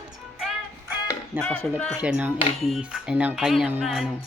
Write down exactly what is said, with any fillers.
Napasulat ko siya ng A B C, ay ng kanyang ano,